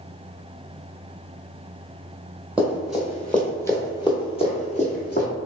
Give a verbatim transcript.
(no speech)